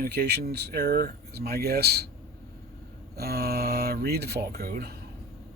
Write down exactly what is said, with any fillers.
Communications error is my guess. Uh, read the fault code.